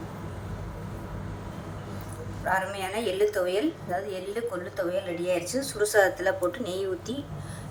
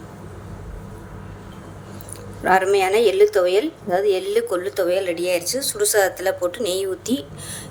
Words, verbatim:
ஒரு அருமையான எள்ளு துவையல், அதாவது எள்ளு கொள்ளு துவையல் ரெடி ஆயிடுச்சு. சுடுசாதத்தில் போட்டு நெய் ஊற்றி